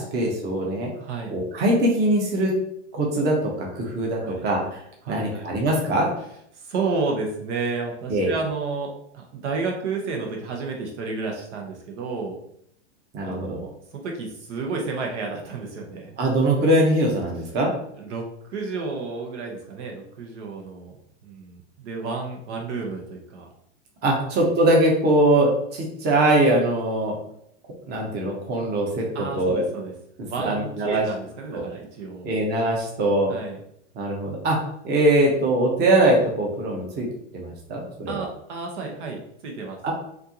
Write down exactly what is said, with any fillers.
スペースをね、はい。こう快適にするコツだとか工夫だはい。とか、はいはい。何かありますか？そうですね。私、あええ。の、あ、大学生の時初めて一人暮らししたんですけど、なるほど。あの、その時すごい狭い部屋だったんですよね。あ、どのくらいの広さなんですか？ろくじょうぐらいですかね。ろくじょうの、うん、で、ワンワンルームというか、あ、ちょっとだけこう、ちっちゃいあの、こなんていうの、コンロセットああ、そうですと、そうです。うすあの、流 ワンケー しなんですかね、だかと、ら一応。ええ、流しとはい。なるほど。あ、ええと、お手洗いとかお風呂もついてました？それは。ああ、ああ、さいはい、ついてます。あ